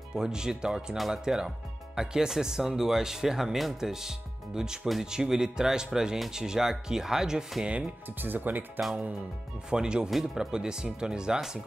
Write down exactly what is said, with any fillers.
por digital aqui na lateral. Aqui, acessando as ferramentas do dispositivo, ele traz para a gente já aqui rádio F M. Você precisa conectar um, um fone de ouvido para poder sintonizar,